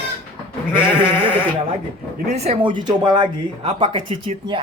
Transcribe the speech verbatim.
Ini betina lagi. Ini saya mau uji coba lagi apa kecicitnya